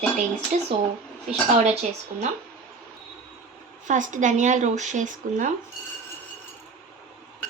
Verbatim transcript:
Paste. So fish powder చేసుకుందాం. First ధనియాలు roast చేసుకుందాం.